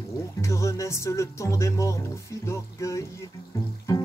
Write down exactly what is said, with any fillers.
Oh, que renaisse le temps des morts bouffis d'orgueil.